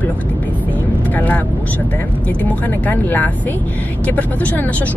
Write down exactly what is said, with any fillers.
χτυπηθεί. Καλά ακούσατε, γιατί μου είχαν κάνει λάθη και προσπαθούσαν να σώσουν